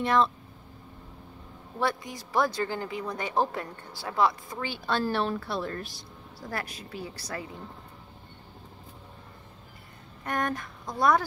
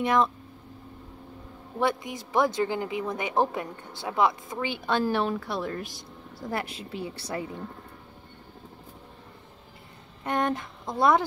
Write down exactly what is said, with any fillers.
out what these buds are going to be when they open, because I bought three unknown colors, so that should be exciting. And a lot of